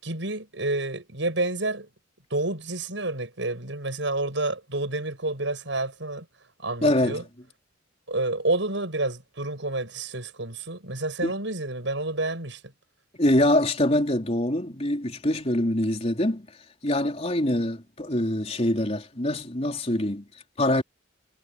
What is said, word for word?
gibi e, ye benzer Doğu dizisine örnek verebilirim. Mesela orada Doğu Demirkol biraz hayatını Evet. anlatıyor. E, orada da biraz durum komedisi söz konusu. Mesela sen onu izledin mi? Ben onu beğenmiştim. E, Ya işte ben de Doğu'nun bir üç beş bölümünü izledim. Yani aynı e, şeydeler. Nasıl, nasıl söyleyeyim?